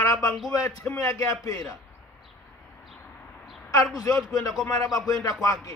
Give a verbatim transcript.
maraba nguva ya timu yake yapera. Ari kuziva kuti kuenda kwamaraba kuenda kwake.